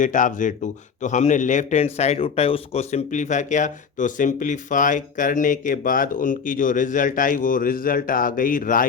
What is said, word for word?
Zeta of Z to. तो हमने left hand side उठाई, उसको सिंप्लीफाई किया, तो सिंप्लीफाई करने के बाद उनकी जो रिजल्ट आई वो रिजल्ट आ गई राइट